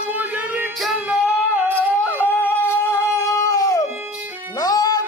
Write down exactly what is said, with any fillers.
நான்